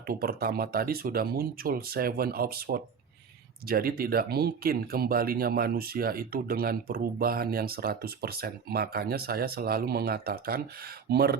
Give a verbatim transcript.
Kartu pertama tadi sudah muncul Seven of Swords. Jadi tidak mungkin kembalinya manusia itu dengan perubahan yang seratus persen. Makanya saya selalu mengatakan merdeka